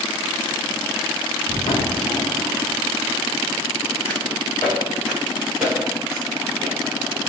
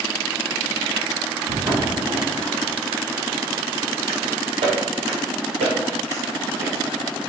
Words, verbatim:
(no speech)